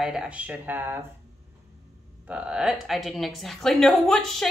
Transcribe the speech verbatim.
I should have, but I didn't exactly know what shape